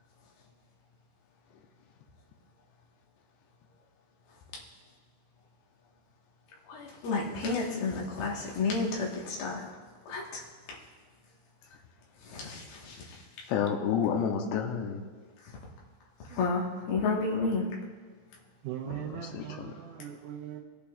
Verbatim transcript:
Like pants in the classic Nantucket style. What? Oh, ooh, I'm almost done. Well, you gonna beat me. Yeah, man, that's the truth.